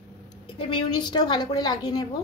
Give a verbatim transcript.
এবার মিউনিসটাও ভালো করে লাগিয়ে নেব।